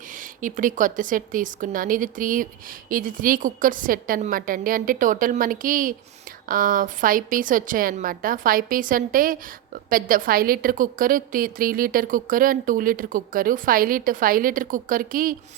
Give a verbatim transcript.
ఇప్పుడు ఈ కొత్త సెట్ తీసుకున్నాను. ఇది త్రీ ఇది త్రీ కుక్కర్ సెట్ అనమాట అండి. అంటే టోటల్ మనకి ఫైవ్ పీస్ వచ్చాయన్నమాట. ఫైవ్ పీస్ అంటే పెద్ద five litre cooker, three three litre cooker and two litre cooker. Five litre five litre కుక్కర్కి